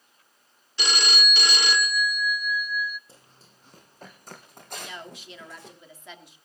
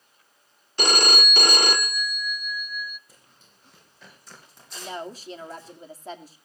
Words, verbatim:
No, she interrupted with a sudden